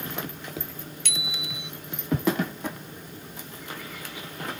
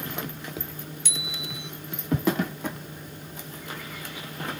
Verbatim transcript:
(no speech)